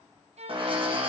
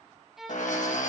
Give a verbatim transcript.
(no speech)